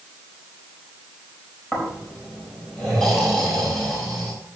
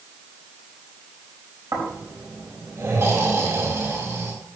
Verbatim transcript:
(no speech)